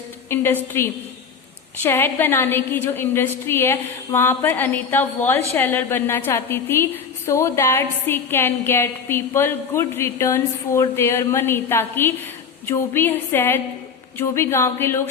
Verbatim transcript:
industry, शहद बनाने की जो इंडस्ट्री है वहां पर अनीता वॉल सेलर बनना चाहती थी, so that she can get people good returns for their money, ताकि जो भी शहद जो भी गांव के लोग